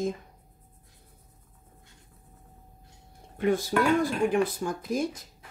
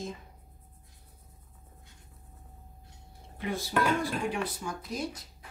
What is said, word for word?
плюс-минус будем смотреть